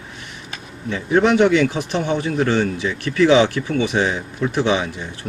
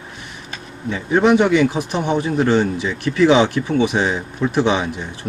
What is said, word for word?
네, 일반적인 커스텀 하우징들은 이제 깊이가 깊은 곳에 볼트가 이제